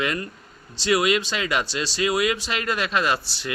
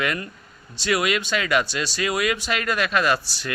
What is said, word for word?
যে ওয়েবসাইট আছে সেই ওয়েবসাইটে দেখা যাচ্ছে